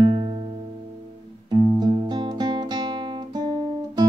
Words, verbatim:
(no speech)